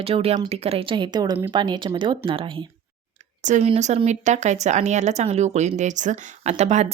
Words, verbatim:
जेवढी आमटी करायची आहे तेवढं मी पाणी याच्यामध्ये ओतणार आहे. चवीनुसार मीठ टाकायचं आणि याला चांगली उकळून द्यायचं. आता भात